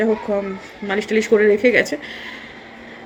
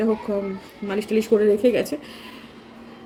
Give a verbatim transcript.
হোক মালিশ টালিশ করে রেখে গেছে।